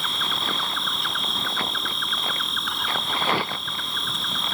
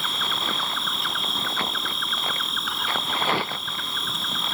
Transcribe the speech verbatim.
(no speech)